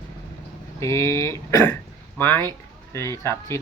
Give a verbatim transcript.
นี่ไม้ที่ศักดิ์สิทธิ์